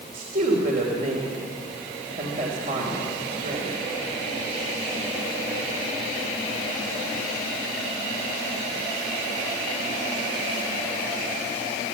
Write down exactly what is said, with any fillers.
Stupid of me. And that's fine. Okay.